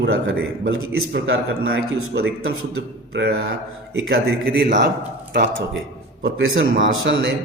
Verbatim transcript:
पूरा करें, बल्कि इस प्रकार करना है कि उसको अधिकतम शुद्ध एकाधिकारी लाभ प्राप्त हो गए। प्रोफेसर मार्शल ने